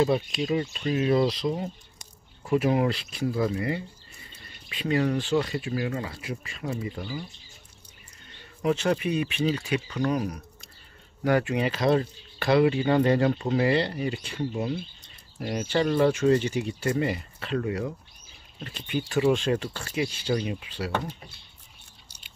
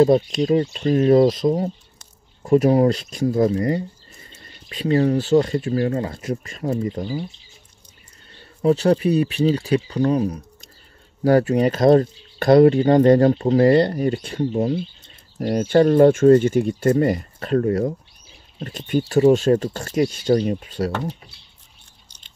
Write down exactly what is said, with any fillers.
바퀴를 돌려서 고정을 시킨 다음에 피면서 해주면 아주 편합니다. 어차피 이 비닐 테이프는 나중에 가을, 가을이나 내년 봄에 이렇게 한번 잘라 줘야지 되기 때문에 칼로요. 이렇게 비틀어서 해도 크게 지장이 없어요.